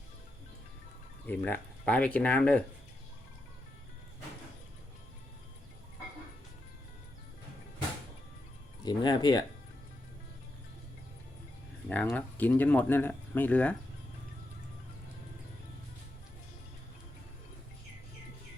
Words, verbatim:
อิ่มแล้วไปไปกินน้ำเด้ออิ่มแน่พี่อ่ะยังแล้วกินจนหมดนั่นแหละไม่เหลือ